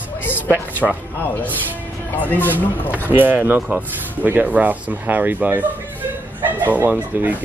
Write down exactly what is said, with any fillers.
Spectra. Oh, that's, oh, these are knockoffs. Yeah, knockoffs. We get Ralph some Haribo. What ones do we get?